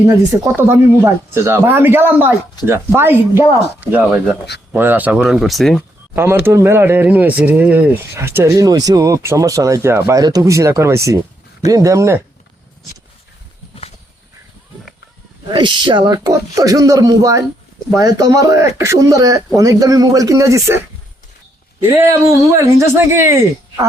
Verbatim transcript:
কিনা দিছে কত দামি মোবাইল। ভাই আমি গেলাম ভাই, ভাই গেলাম। যা ভাই যা, মনের আশা পূরণ করছি। আমার তোর মেলা ঋণ হয়েছে রে। আচ্ছা ঋণ হয়েছে হোক, সমস্যা নাই। তা বাইরে তো খুশি রাখার পাইছি, ঋণ দেম নে। শালা কত সুন্দর মোবাইল, ভাই তো আমার একটা সুন্দর অনেক দামি মোবাইল কিনে দিচ্ছে। রে মোবাইল কিনছিস নাকি?